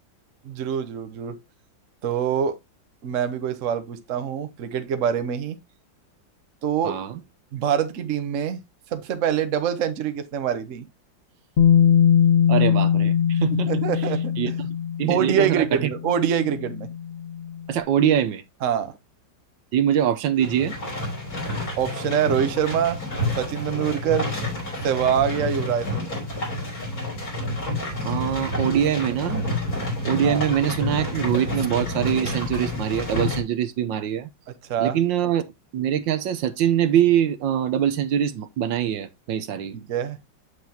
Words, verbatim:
जरूर जरूर जरूर। तो मैं भी कोई सवाल पूछता हूँ क्रिकेट के बारे में ही। तो हाँ। भारत की टीम में सबसे पहले डबल सेंचुरी किसने मारी थी? अरे बाप रे ये तो ये तो ओडीआई थोड़ा क्रिकेट में, कठिन। ओडीआई क्रिकेट में। अच्छा, ओडीआई में। हाँ। जी, मुझे ऑप्शन दीजिए। ऑप्शन है रोहित शर्मा, सचिन तेंदुलकर, सहवाग या युवराज सिंह। ओडीआई में ना, ओडीआई में हाँ। मैंने सुना है कि रोहित ने बहुत सारी सेंचुरीज मारी है, डबल सेंचुरीज भी मारी है। अच्छा। लेकिन अ, मेरे ख्याल से सचिन ने भी डबल सेंचुरीज बनाई है कई सारी। ठीक है।